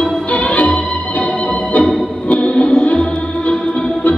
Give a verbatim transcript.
(no speech)